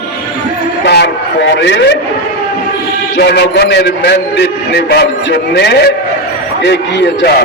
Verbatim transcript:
তারপরে জনগণের ম্যান্ডেট নেবার জন্য এগিয়ে যান।